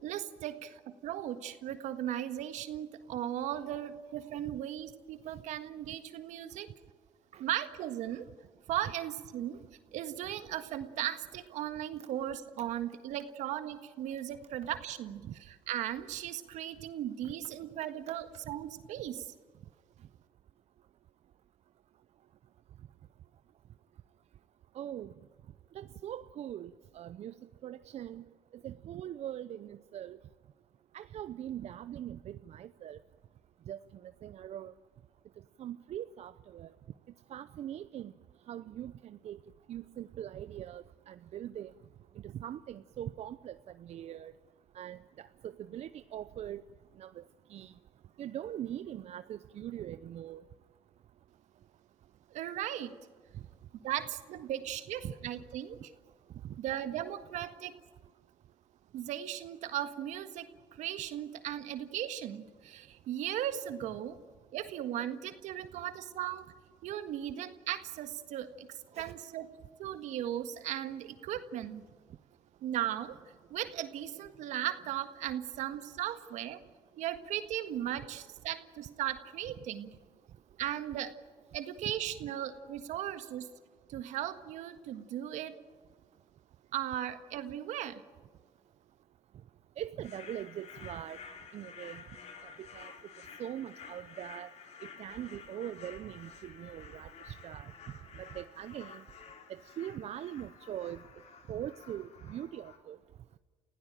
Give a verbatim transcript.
holistic approach, recognizing the- all the different ways people can engage with music. My cousin, for instance, is doing a fantastic online course on the electronic music production, and she's creating these incredible sound space. Oh, that's so cool. Uh, music production is a whole world in itself. I have been dabbling a bit myself, just messing around with some free software. It's fascinating how you can take a few simple ideas and build them into something so complex and layered. And the accessibility offered now is key. You don't need a massive studio anymore. Right, that's the big shift, I think. The democratic Zation of music creation and education. Years ago, if you wanted to record a song, you needed access to expensive studios and equipment. Now, with a decent laptop and some software, you're pretty much set to start creating. And educational resources to help you to do it are everywhere. It's a double-edged sword in a way uh, because with so much out there, it can be overwhelming to know where to start. But then again, the sheer volume of choice is also beauty of it.